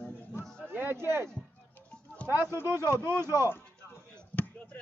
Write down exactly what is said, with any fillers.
Jedź, jedź! Czasu dużo, dużo!